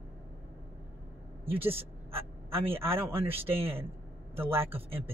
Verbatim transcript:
you just, I, I mean, I don't understand the lack of empathy.